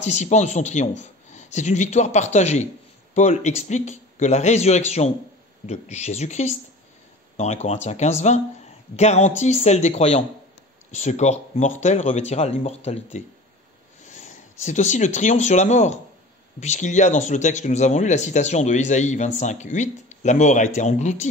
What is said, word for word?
participants de son triomphe. C'est une victoire partagée. Paul explique que la résurrection de Jésus-Christ, dans un Corinthiens quinze vingt, garantit celle des croyants. Ce corps mortel revêtira l'immortalité. C'est aussi le triomphe sur la mort, puisqu'il y a dans le texte que nous avons lu la citation de Ésaïe vingt-cinq huit, la mort a été engloutie.